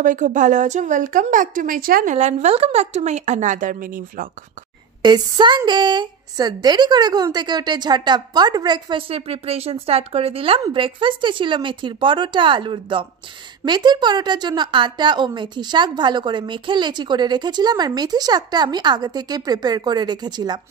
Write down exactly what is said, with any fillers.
সবাই খুব ভালো আছো। Welcome back to my channel and welcome back to my another mini vlog. It's Sunday, so দেরি করে ঘুম থেকে উঠে ঝটাপট ব্রেকফাস্টের প্রিপারেশন স্টার্ট করে দিলাম। ব্রেকফাস্টে ছিল মেথির পরোটা, আলুর দম। মেথির পরোটার জন্য আটা ও মেথি শাক ভালো করে মেখে লেচি করে রেখেছিলাম, আর মেথি শাকটা আমি আগে থেকে প্রিপেয়ার করে রেখেছিলাম।